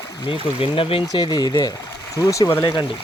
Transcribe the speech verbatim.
మీకు విన్నవించేది ఇదే, చూసి వదిలేకండి.